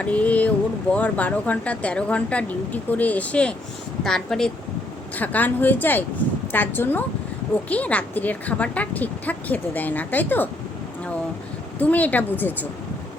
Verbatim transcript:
আরে ওর বর বারো ঘন্টা তেরো ঘন্টা ডিউটি করে এসে তারপরে থাকান হয়ে যায়, তার জন্য ওকে রাত্রিরের খাবারটা ঠিকঠাক খেতে দেয় না, তাই তো? ও, তুমি এটা বুঝেছো।